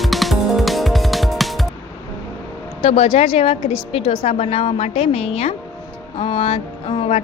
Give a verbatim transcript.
તો બજાર જેવા ક્રિસ્પી ઢોસા બનાવવા માટે મેં અહીંયા